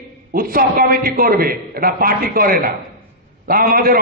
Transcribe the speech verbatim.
উৎসব কমিটি করবে, এটা পার্টি করে না। তা আমাদের